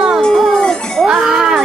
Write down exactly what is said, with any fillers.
Oh. Ah.